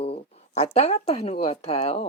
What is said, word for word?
왔다 갔다 하는 것 같아요.